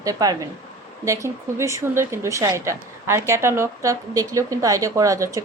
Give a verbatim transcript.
করতে পারবেন। দেখেন খুবই সুন্দর কিন্তু শাড়িটা, আর ক্যাটালগটা দেখলেও কিন্তু আইডিয়া করা যাচ্ছে